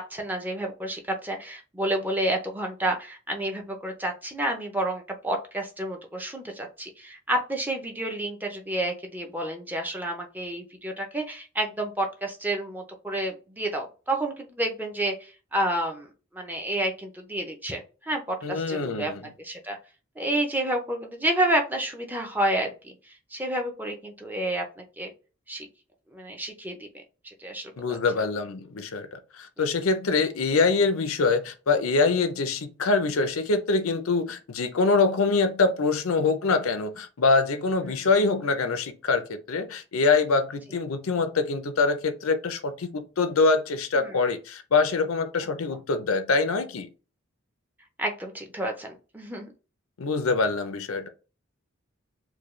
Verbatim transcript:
চাচ্ছেন না যে এভাবে করে শিখাচ্ছে বলে, বলে এত ঘন্টা আমি এভাবে করে চাচ্ছি না। আমি বরং একটা পডকাস্টের মতো করে শুনতে চাচ্ছি। আপনি সেই ভিডিও লিঙ্কটা যদি এআই কে দিয়ে বলেন যে আসলে আমাকে এই ভিডিওটাকে একদম পডকাস্টের মতো করে দিয়ে দাও। তখন কিন্তু দেখবেন যে আম মানে এআই কিন্তু দিয়ে দিচ্ছে। হ্যাঁ? পডকাস্টের রূপে হুম। আপনাকে সেটা। তো এই যে এভাবে করে কিন্তু যেভাবে আপনার সুবিধা হয় আরকি, সেভাবে করে কিন্তু এআই আপনাকে শিখ মানে শিখিয়ে দিবে। সেটাই আসলে বুঝতে বোঝাচ্ছি। পারলাম বিষয়টা। তো সেক্ষেত্রে এআই এর বিষয় বা এআই এর যে শিক্ষার বিষয় সেক্ষেত্রে কিন্তু যেকোনো রকমই একটা প্রশ্ন হোক না কেন বা যেকোনো হুম, বিষয়ই হোক না কেন শিক্ষার ক্ষেত্রে এআই বা জি। কৃত্রিম বুদ্ধিমত্তা কিন্তু তারা ক্ষেত্রে একটা সঠিক উত্তর দেওয়ার চেষ্টা হুম, করে বা সেরকম একটা সঠিক একদম, উত্তর দেয়। তাই নয় কি? একদম ঠিক ধরেছেন। বুঝতে পারলাম বিষয়টা।